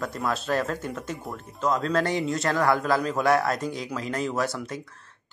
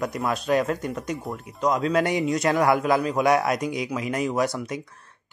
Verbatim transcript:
पत्ती मास्टर या फिर तीन पत्ती गोल्ड की। तो अभी मैंने ये न्यू चैनल हाल फिलहाल में खोला है, आई थिंक एक महीना ही हुआ है समथिंग,